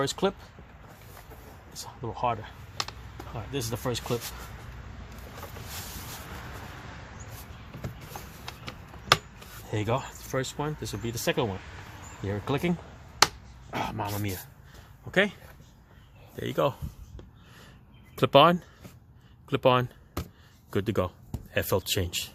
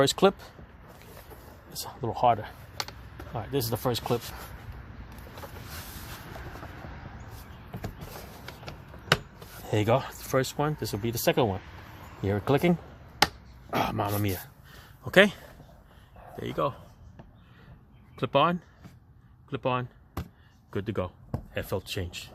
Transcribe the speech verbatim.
First clip, it's a little harder. All right, this is the first clip. There you go, first one. This will be the second one. You hear it clicking? Ah, oh, mamma mia. Okay, there you go. Clip on, clip on, good to go. Air filter change.